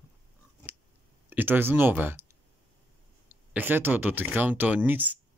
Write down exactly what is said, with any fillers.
I to jest nowe. Jak ja to dotykam, to nic